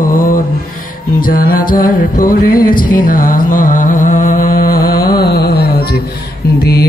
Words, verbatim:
জানাজার পড়েছি নামাজ।